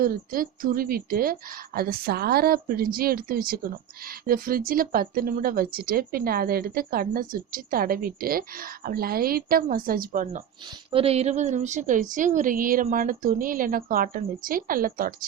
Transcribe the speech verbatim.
எடுத்து துருவிட்டு அதை சாராக பிழிஞ்சு எடுத்து வச்சுக்கணும். இதை ஃப்ரிட்ஜில் பத்து நிமிடம் வச்சுட்டு பின்ன அதை எடுத்து கண்ணை சுற்றி தடவிட்டு லைட்டாக மசாஜ் பண்ணணும். ஒரு இருபது நிமிஷம் கழித்து ஒரு ஈரமான துணி இல்லைன்னா காட்டன் வச்சு நல்லா தொடச்சி